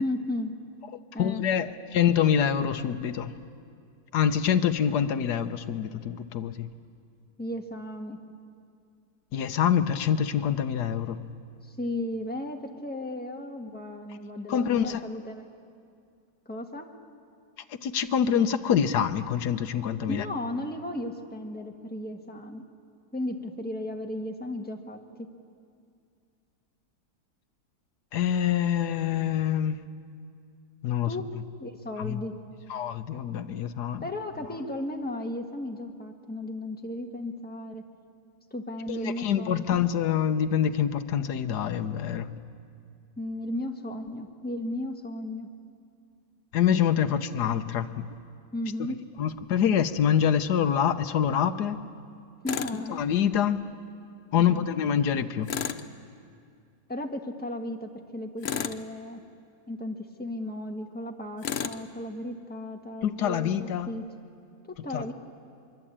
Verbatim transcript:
Mhm. Eh, Oppure centomila euro subito. Anzi, centocinquantamila euro subito, ti butto così. Gli esami. Gli esami per centocinquantamila euro. Sì, beh, perché oh, va, va della Compri un mia sacco. salute. Cosa? E ti ci compri un sacco di esami con centocinquantamila euro. No, non li voglio spendere per gli esami. Quindi preferirei avere gli esami già fatti. Ehm, Non lo Tu? so. I soldi. I soldi, vabbè, gli esami. Però, capito, almeno hai gli esami già fatti, non, non ci devi pensare. Stupendo, il Dipende che mio sogno. importanza, dipende che importanza gli dai, è vero. Mm, il mio sogno, il mio sogno. E invece mo te ne faccio un'altra. Visto che Mhm. ti conosco, preferiresti mangiare solo, la- solo rape tutta la No, vita o non poterne mangiare più? rape tutta la vita perché le puoi fare in tantissimi modi, con la pasta, con la frittata, il Tutta la pollo vita? farcito. Tutta Tutta la la... vita.